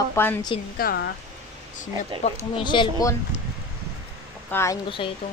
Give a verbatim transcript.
Papansin ka ha. Sinapak mo yung cellphone. Pakain ko sa itong